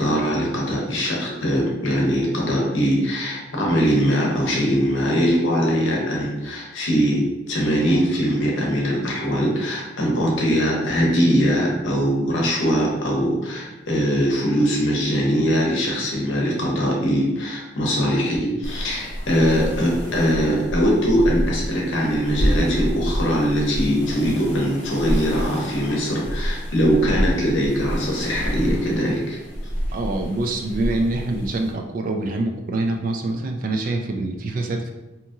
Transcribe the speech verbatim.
السيطرة على قضاء الشخص، يعني قضاء عمل ما أو شيء ما، يجب علي أن في ثمانين في المئة من الأحوال أن أعطي هدية أو رشوة أو آه، فلوس مجانية لشخص ما لقضاء مصالحه. آه، آه، أود أن أسألك عن المجالات الأخرى التي تريد أن تغيرها في مصر، لو كانت لديك رصة صحية كذلك. اه بص، بما ان احنا بنشجع كوره وبنحب الكوره هنا في مصر مثلا، فانا شايف ان في فساد